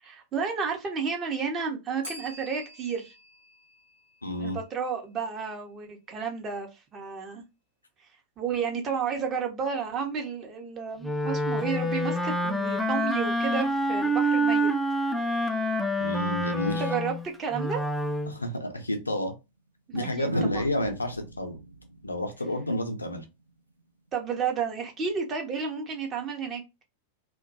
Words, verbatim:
والله أنا عارفة إن هي مليانة أماكن أثرية كتير، إمم. البتراء بقى والكلام ده ف ويعني طبعًا عايزة أجرّب بقى أعمل ال هو اسمه إيه يا ربي مسقط الطمي وكده في البحر الميت. إمم، أنت جميل. جرّبت الكلام ده؟ أكيد طبعًا، دي حاجات أكيد طبعًا. مبدئية ما ينفعش تتفوّت، لو رُحت الأردن لازم تعملها. طب لا ده احكِ لي طيب إيه اللي ممكن يتعمل هناك؟